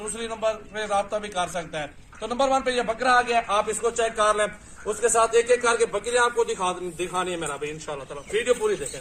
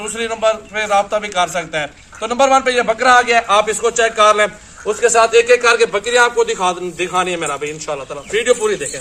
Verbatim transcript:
दूसरी नंबर पे राब्ता भी कर सकता है। तो नंबर वन पे ये बकरा आ गया, आप इसको चेक कर लें। उसके साथ एक एक करके बकरियां आपको दिखा दिखानी है मेरा भाई इंशाल्लाह ताला। वीडियो पूरी देखें।